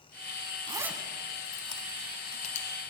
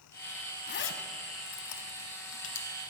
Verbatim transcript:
(no speech)